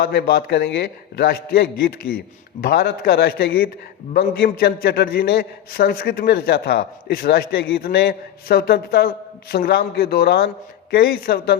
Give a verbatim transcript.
बाद में बात करेंगे राष्ट्रीय गीत की। भारत का राष्ट्रीय गीत बंकिम चंद्र चटर्जी ने संस्कृत में रचा था। इस राष्ट्रीय गीत ने स्वतंत्रता संग्राम के दौरान कई स्वतंत्र